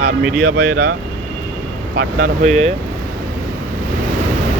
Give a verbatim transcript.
আর media ভাইয়েরা partner হয়ে